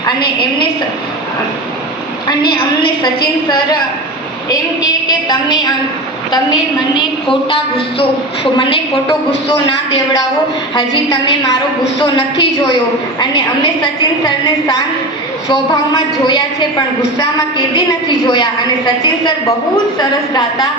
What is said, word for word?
અને એમને અને અમને સચિન સર એમ કે કે તમે તમે મને ખોટા ગુસ્સો મને ખોટો ગુસ્સો ના દેવડાવો, હજી તમે મારો ગુસ્સો નથી જોયો. અને અમે સચિન સરને શાંત સ્વભાવમાં જોયા છે પણ ગુસ્સામાં કેદી નથી જોયા. અને સચિન સર બહુ જ સરસ ગાતા